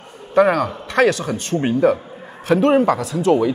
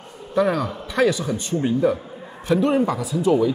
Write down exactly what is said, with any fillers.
当然啊，他也是很出名的，很多人把他称作为